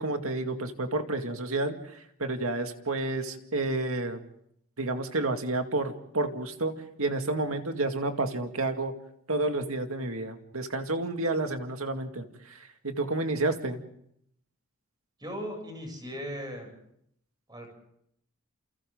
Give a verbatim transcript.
como te digo, pues fue por presión social, pero ya después, eh, digamos que lo hacía por, por gusto y en estos momentos ya es una pasión que hago todos los días de mi vida. Descanso un día a la semana solamente. ¿Y tú cómo iniciaste? Yo inicié al-